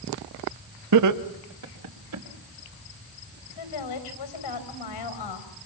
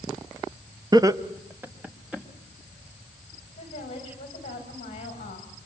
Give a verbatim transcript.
The village was about a mile off.